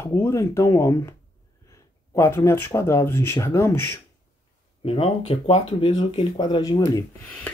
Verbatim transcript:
largura, então, ó, quatro metros quadrados, enxergamos? Legal? Que é quatro vezes aquele quadradinho ali.